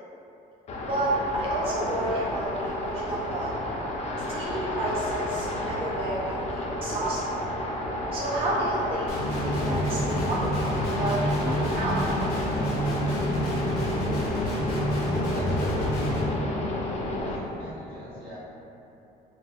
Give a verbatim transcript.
But I also worry about the emotional part. Streaming prices everywhere can be exhausting. So how do you think we can stay motivated while working out?